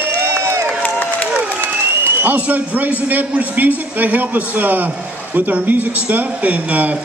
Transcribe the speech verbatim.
Also, Drazen Edwards Music, they help us uh, with our music stuff, and uh,